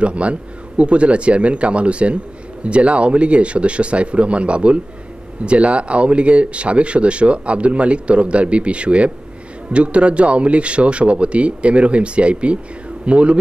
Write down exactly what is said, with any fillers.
রহমান, উপজেলা চেয়ারম্যান কামাল হোসেন, জেলা আওয়ামী লীগের সদস্য সাইফুর রহমান বাবুল, জেলা আওয়ামী লীগের সাবেক সদস্য আব্দুল মালিক তরফদার বিপি শুয়েব, যুক্তরাজ্য আওয়ামী লীগ সহ সভাপতি M A Rahim CIP, Moulvi